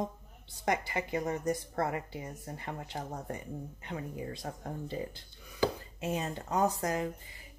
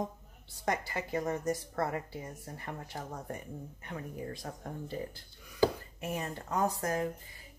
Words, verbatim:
spectacular this product is and how much I love it and how many years I've owned it. And also,